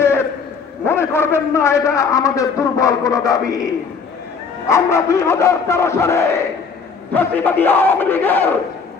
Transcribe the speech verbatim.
মনে করবেন না এটা আমাদের দুর্বল কোন দাবি। আমরা দুই হাজার তেরো সালে ফ্যাসিবাদী আওয়ামী লীগের